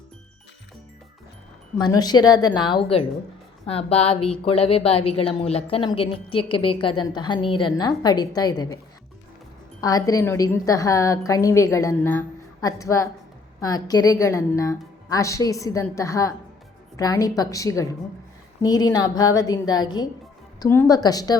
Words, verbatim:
ಮನುಷ್ಯರಾದ ನಾವುಗಳು ಬಾವಿ ಕೊಳವೆ ಬಾವಿಗಳ ಮೂಲಕ ನಮಗೆ ನಿತ್ಯಕ್ಕೆ ಬೇಕಾದಂತಹ ನೀರನ್ನು ಪಡೀತಾ ಇದ್ದೇವೆ. ಆದರೆ ನೋಡಿ, ಇಂತಹ ಕಣಿವೆಗಳನ್ನು ಅಥವಾ ಕೆರೆಗಳನ್ನು ಆಶ್ರಯಿಸಿದಂತಹ ಪ್ರಾಣಿ ಪಕ್ಷಿಗಳು ನೀರಿನ ಅಭಾವದಿಂದಾಗಿ ತುಂಬ ಕಷ್ಟ